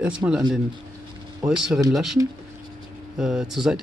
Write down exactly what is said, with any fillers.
erstmal an den äußeren Laschen äh, zur Seite